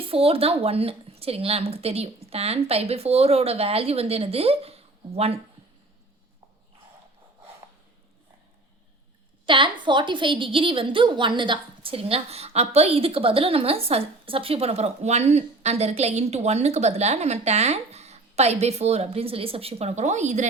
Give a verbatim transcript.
four தான் ஒன்று சரிங்களா நமக்கு தெரியும் tan pi by ஃபோரோட வேல்யூ வந்து என்னது one tan forty five degree வந்து ஒன்று தான் சரிங்களா அப்போ இதுக்கு பதிலாக நம்ம சப்ஸ்டியூட் பண்ண போகிறோம் ஒன் அந்த இருக்குல்ல இன்ட்டு ஒன்றுக்கு பதிலாக நம்ம tan pi by ஃபோர் அப்படின்னு சொல்லி சப்ஸ்டியூட் பண்ண போகிறோம் இது